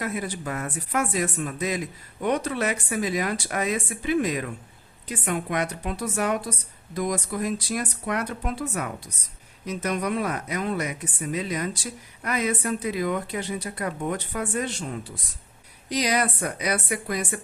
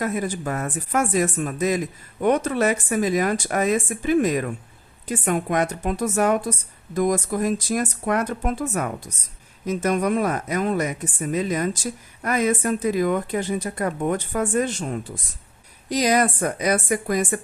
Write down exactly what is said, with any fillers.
carreira de base, fazer acima dele outro leque semelhante a esse primeiro, que são quatro pontos altos, duas correntinhas, quatro pontos altos. Então, vamos lá, é um leque semelhante a esse anterior que a gente acabou de fazer juntos. E essa é a sequência